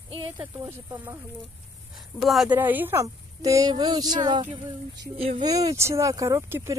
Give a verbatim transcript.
И это тоже помогло. Благодаря играм? Ты выучила, выучила и выучила коробки передач.